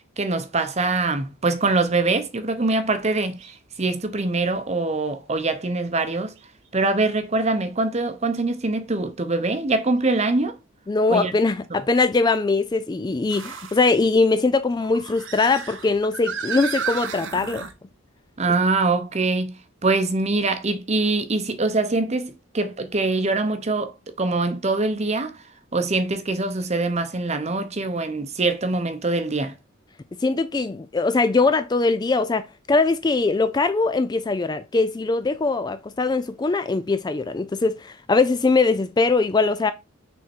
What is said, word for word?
que nos pasa pues con los bebés. Yo creo que muy aparte de si es tu primero o, o ya tienes varios. Pero a ver, recuérdame, ¿cuánto, ¿cuántos años tiene tu, tu bebé? ¿Ya cumplió el año? ¿O No, ya apenas, pasó? apenas lleva meses y, y, y, o sea, y, y me siento como muy frustrada porque no sé, no sé cómo tratarlo. Ah, ok. Pues mira, y, y, y si, o sea, ¿sientes que, que llora mucho como en todo el día o sientes que eso sucede más en la noche o en cierto momento del día? Siento que, o sea, llora todo el día, o sea, cada vez que lo cargo empieza a llorar, que si lo dejo acostado en su cuna empieza a llorar. Entonces, a veces sí me desespero, igual, o sea.